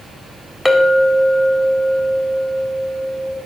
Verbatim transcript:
(no speech)